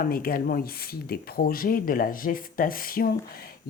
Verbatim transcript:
mais également ici des projets, de la gestation.